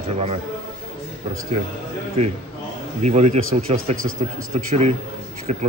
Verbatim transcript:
Prostě ty vývody těch součástek se stočily, škrtlo